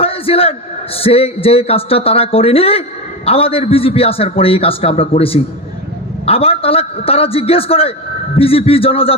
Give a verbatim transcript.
হয়েছিলেন, সেই যে কাজটা তারা করেনি, আমাদের বিজেপি আসার পরে এই কাজটা আমরা করেছি। আবার তারা তারা জিজ্ঞেস করে বিজেপি জনজাতি